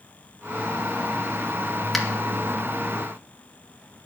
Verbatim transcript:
(no speech)